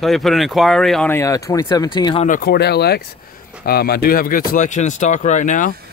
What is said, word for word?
So you put an inquiry on a uh, twenty seventeen Honda Accord L X. Um, I do have a good selection in stock right now.